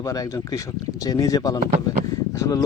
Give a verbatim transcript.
এবার একজন কৃষক যে নিজে পালন করবে আসলে